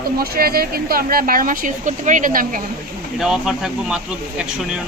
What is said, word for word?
তো ময়শ্চারাইজার কিন্তু আমরা বারো মাস ইউজ করতে পারি। এটার দাম কেমন? এটা অফার থাকবে মাত্র একশো নিরানব্বই